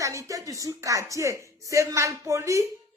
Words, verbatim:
sanité du sous-quartier, c'est mal poli.